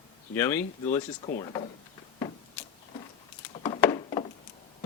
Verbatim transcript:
Yummy, delicious corn.